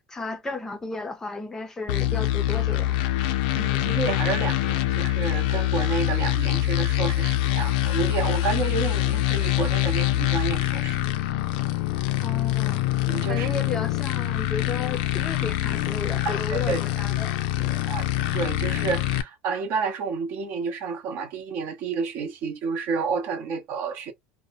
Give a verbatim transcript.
他正常毕业的话，应该是要读多久？其实也还是两年，就是跟国内的两年制的硕士是一样的。有点，我感觉有点已经是国内的那种专业课。哦，感觉也比较像，比如说日语卡之类的，对对对，对，就是呃，一般来说我们第一年就上课嘛，第一年的第一个学期就是 autumn 那个学